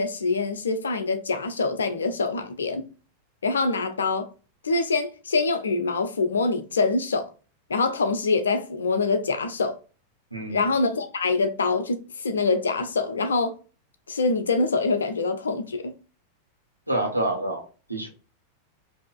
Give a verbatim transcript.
实验是放一个假手在你的手旁边，然后拿刀，就是先先用羽毛抚摸你真手，然后同时也在抚摸那个假手，嗯，然后呢再拿一个刀去刺那个假手，然后是你真的手也会感觉到痛觉。对啊，对啊，对啊，的确。